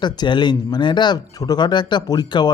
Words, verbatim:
একটা চ্যালেঞ্জ, মানে এটা ছোটোখাটো একটা পরীক্ষা